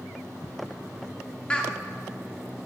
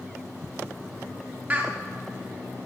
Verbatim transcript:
(no speech)